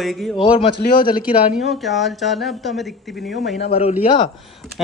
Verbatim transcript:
और मछली हो जल की रानी हो, क्या हाल चाल है? अब तो हमें दिखती भी नहीं हो, महीना भर हो लिया।